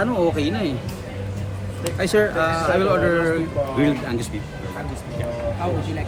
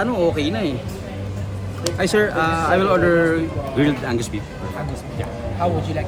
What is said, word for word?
Ano, okay na eh. Hi sir, uh, I will order grilled Angus beef. Yeah. How would you like?